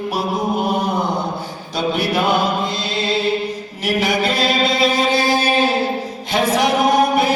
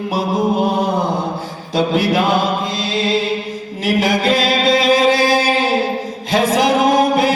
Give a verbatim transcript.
ಮಗುವಾ ತಪ್ಪಿದಾಗೆ ನಿನಗೆ ಬೇರೆ ಹೆಸರು